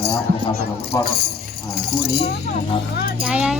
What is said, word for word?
นะครับสำหรับฟุตบอลคู่นี้นะครับ